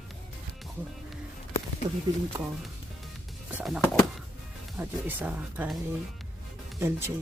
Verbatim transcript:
Ako, ito bibiling ko sa anak ko. At yung isa kay L J.